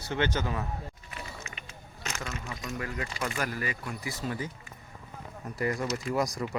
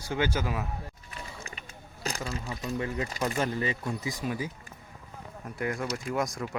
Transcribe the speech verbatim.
शुभेच्छा तुम्हाला. मित्रांनो हा पण बैल गटपास झालेला आहे एकोणतीस मध्ये आणि त्याच्यासोबत ही वासरू